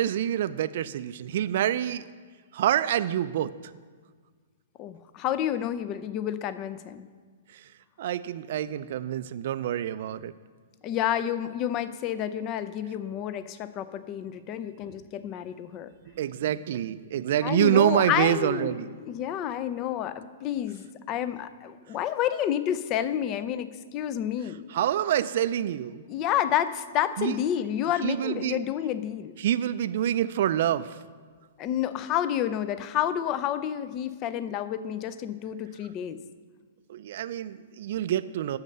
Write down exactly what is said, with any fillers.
There's even a better solution. He'll marry her and you both. Oh, how do you know he will? You will convince him? I can I can convince him. Don't worry about it. Yeah, you you might say that, you know, I'll give you more extra property in return. You can just get married to her. Exactly, exactly. I You know know. my I ways already. yeah, I know. Uh, Please, I am. Why why do you need to sell me? I mean, excuse me. How am I selling you? Yeah, that's that's a He deal. You are he will making. You're be doing a deal. he will be doing it for love. No, how do you know that? How do how do you, he fell in love with me just in two to three days? I mean, you'll get to know.